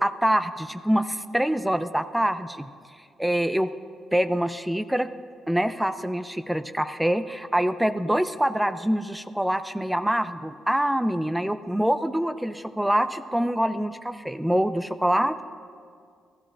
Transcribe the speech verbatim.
à tarde, tipo umas três horas da tarde, é, eu pego uma xícara, né, faço a minha xícara de café, aí eu pego dois quadradinhos de chocolate meio amargo. Ah, menina, aí eu mordo aquele chocolate e tomo um golinho de café. Mordo o chocolate,